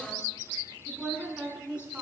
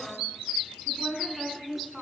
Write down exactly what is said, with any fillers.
It wasn't that we